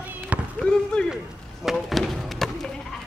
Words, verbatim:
Look at this nigga. No.